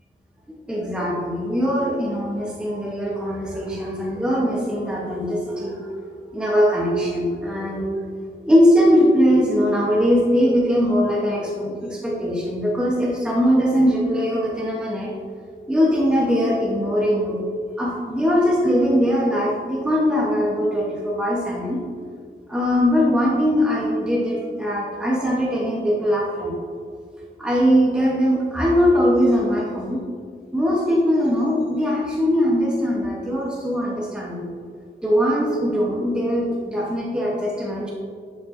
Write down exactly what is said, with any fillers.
Exactly. You're, you know, missing the real conversations and you're missing the authenticity in our connection. And instant replies, you know, nowadays they became more like an expe- expectation because if someone doesn't reply you within a minute, you think that they are ignoring you. Of- They are just living their life. They can't be available twenty-four by seven. Uh, but one thing I did is that I started telling people upfront. I tell them I'm not always on my phone. Most people, you know, they actually understand that. They are so understanding. The ones who don't, they'll definitely adjust eventually.